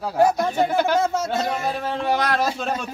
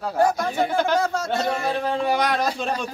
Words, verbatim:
Bapak, bapak, bapak, bapak, bapak, bapak, bapak,